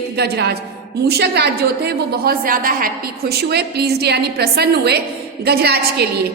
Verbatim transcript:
गजराज। मूषक राज जो थे वो बहुत ज्यादा हैप्पी, खुश हुए, प्लीज्ड यानी प्रसन्न हुए गजराज के लिए।